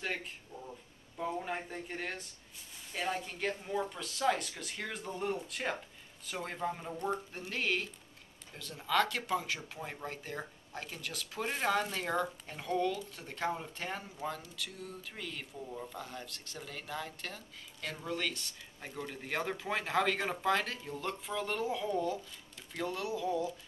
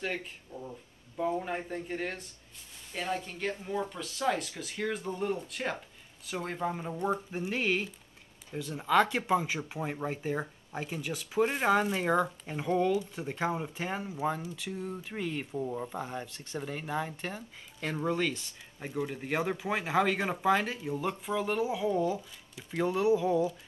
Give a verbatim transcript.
stick or bone, I think it is, and I can get more precise because here's the little tip. So if I'm going to work the knee, there's an acupuncture point right there. I can just put it on there and hold to the count of ten. one, two, three, four, five, six, seven, eight, nine, ten, and release. I go to the other point. Now how are you going to find it? You'll look for a little hole. You feel a little hole.